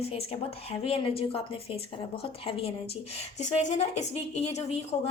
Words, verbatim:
face किया, बहुत heavy energy को आपने फेस करा, बहुत हैवी एनर्जी, जिस वजह से ना इस वीक ये जो वीक होगा